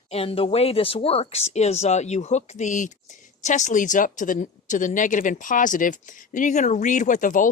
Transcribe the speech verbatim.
And the way this works is uh, you hook the test leads up to the to the negative and positive. Then you're going to read what the voltage